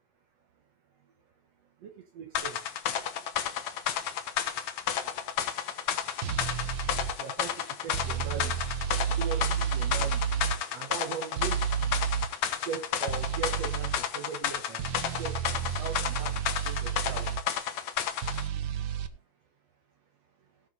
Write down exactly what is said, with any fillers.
Make it make sense. You are trying to protect your marriage. You don't want to keep your marriage. And that's what makes you get or get pregnant for somebody else and just how to have to change your child.